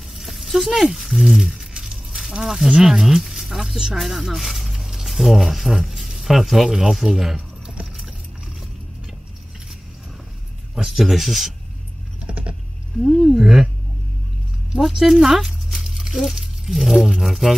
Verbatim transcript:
Doesn't it? Mm. I'll have to try. Mm-hmm. I'll have to try that now. Oh, I can't talk with awful there. That's delicious. Mm. Yeah. What's in that? Oh my God.